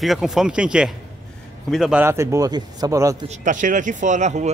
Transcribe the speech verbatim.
Fica com fome quem quer. Comida barata e boa aqui, saborosa. Tá cheirando aqui fora na rua.